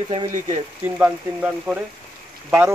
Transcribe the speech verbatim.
ফ্যামিলিকে তিন বান তিন বান করে বারো